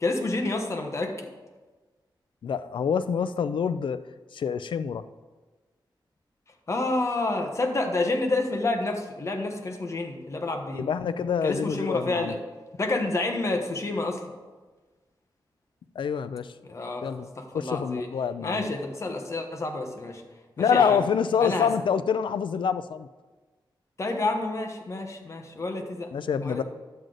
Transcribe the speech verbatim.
كان اسمه جين يا اسطى انا متاكد. لا هو اسمه يا اسطى اللورد ش... شيمورا. اه تصدق ده جين ده اسم اللاعب نفسه، اللاعب نفسه كان اسمه جين اللي بلعب بيه. يبقى احنا كده كان اسمه شيمورا فعلا، ده كان زعيم تسوشيما اصلا. ايوه يا باشا يلا استغفر الله العظيم. ماشي انت بتسال اسئله صعبه بس ماشي. لا لا هو فين السؤال الصعب؟ انت قلت لي انا حافظ اللعبه صعبه. طيب يا عم ماشي ماشي ماشي ولا تزعل. ماشي يا ابني بقى.